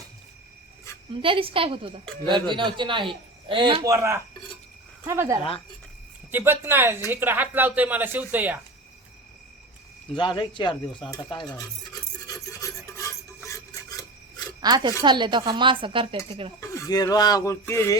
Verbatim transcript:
त्या दिवशी काय होत होतं गर्दी नव्हती नाही ए पोरा हा बघा ती बघ ना इकडे हात लावतोय मला शिवतोय या झालं एक चार दिवस आता काय झालं आता चाललंय तो का मास करते तिकडं गेलो आंघोळ केली